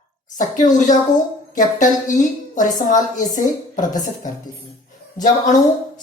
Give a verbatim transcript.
सक्रिय ऊर्जा को कैपिटल ई और स्मॉल ए से प्रदर्शित करते हैं। जब अणु